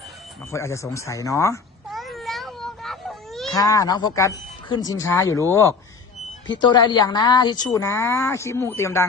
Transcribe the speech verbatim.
บางคนอาจจะสงสัยเนาะค่ะน้องโฟกัสขึ้นชิงช้าอยู่ลูกพี่โตได้หรือยังนะทิชชู่นะขี้มูกเตรียมดัง